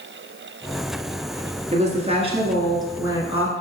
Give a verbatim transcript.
It was the fashion of old when an